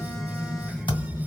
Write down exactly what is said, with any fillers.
(no speech)